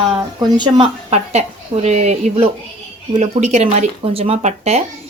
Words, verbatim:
கொஞ்சமாக பட்டை, ஒரு இவ்வளோ இவ்வளோ பிடிக்கிற மாதிரி கொஞ்சமாக பட்டை,